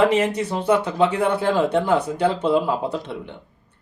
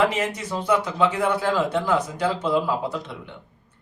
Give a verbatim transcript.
अदानी यांची संस्था थकबाकीदार असल्यानं त्यांना संचालक पदावरून नापात्र ठरविलं.